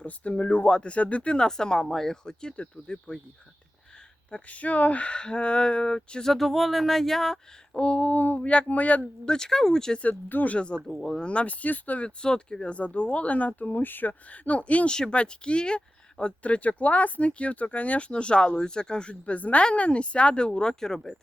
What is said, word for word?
простимулюватися. Дитина сама має хотіти туди поїхати. Так що, е, чи задоволена я, о, як моя дочка учиться, дуже задоволена. На всі сто відсотків я задоволена, тому що ну, інші батьки, от третьокласників, то, звісно, жалуються. Кажуть, без мене не сяде уроки робити.